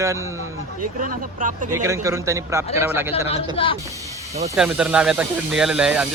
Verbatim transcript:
एक रन असं प्राप्त एक रन करून त्यांनी प्राप्त करावं लागेल. त्यानंतर नमस्कार मित्रांनो, आम्ही आता खेळ निघालेलो आहे.